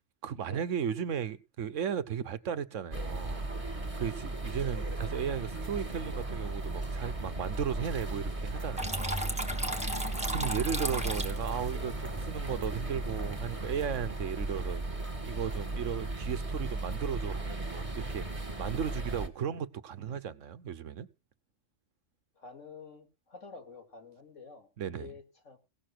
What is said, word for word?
그 만약에 요즘에 그 에이아이가 되게 발달했잖아요. 그 이제- 이제는 사실 에이아이가 스토리텔링 같은 경우도 막, 잘, 막 만들어서 해내고 이렇게 하잖아요. 그럼 예를 들어서 내가 아 이거 좀 쓰는 거 너무 힘들고 하니까 에이아이한테 예를 들어서 이거 좀 이런 뒤에 스토리 좀 만들어줘 하면 이렇게 만들어주기도 하고 그런 것도 가능하지 않나요? 요즘에는? 가능하더라고요. 가능한데요. 네네. 이게 참